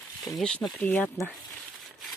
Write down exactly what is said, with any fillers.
Конечно, приятно.